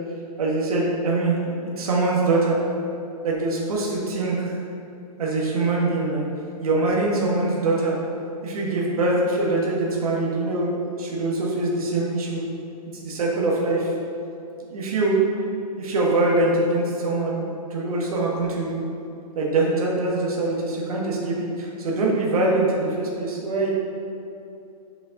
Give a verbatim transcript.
As you said, I mean, it's someone's daughter. Like you're supposed to think as a human being, like you're marrying someone's daughter. If you give birth, if your daughter gets married, you know, you should also face the same issue. It's the cycle of life. If you if you're violent against someone, it will also happen to you. Like that, that that's just how it is. You can't escape it. So don't be violent in the first place. Why